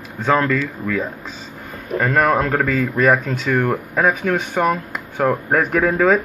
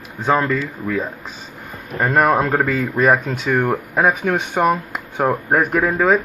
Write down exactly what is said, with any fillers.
Zombie Reacts. And now I'm going to be reacting to N X's newest song, so let's get into it.